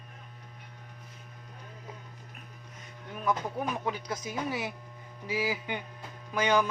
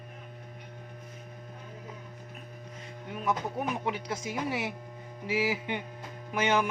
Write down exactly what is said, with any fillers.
Yung apo ko, makulit kasi yun eh. Hindi, maya